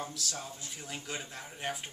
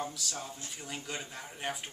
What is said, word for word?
problem solved and feeling good about it afterwards.